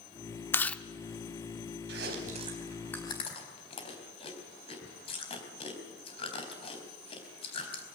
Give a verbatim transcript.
(no speech)